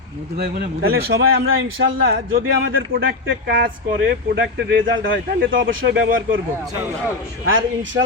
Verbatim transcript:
তাহলে সবাই আমরা ইনশাল্লাহ যদি আমাদের প্রোডাক্টে কাজ করে, প্রোডাক্টের রেজাল্ট হয়, তাহলে তো অবশ্যই ব্যবহার করবো। আর ইনশাল্লাহ